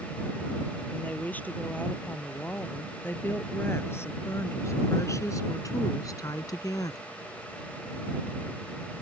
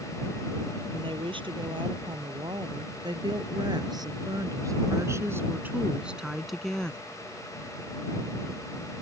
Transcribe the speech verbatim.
When they wished to go out upon the water, they built rafts of bundles of rushes or tools tied together.